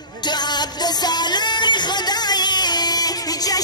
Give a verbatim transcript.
تو عبد صالح خدای